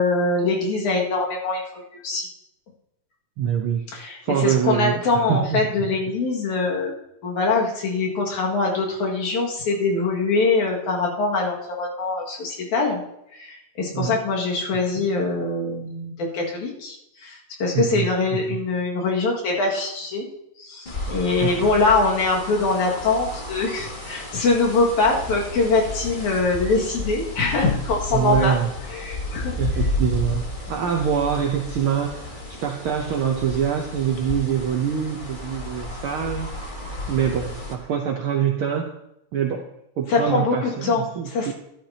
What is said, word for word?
Euh, L'Église a énormément évolué aussi. Mais oui. Et c'est ce qu'on attend en fait de l'Église. Euh, voilà, c'est contrairement à d'autres religions, c'est d'évoluer euh, par rapport à l'environnement euh, sociétal. Et c'est pour ça que moi j'ai choisi euh, d'être catholique. C'est parce que c'est une, une, une religion qui n'est pas figée. Et bon, là, on est un peu dans l'attente de ce nouveau pape. Que va-t-il euh, décider pour son mandat? Ouais, effectivement. À voir, effectivement. Je partage ton enthousiasme. L'Église évolue, l'Église est sage. Mais bon, parfois ça prend du temps. Mais bon, faut ça prend beaucoup de temps. Ça,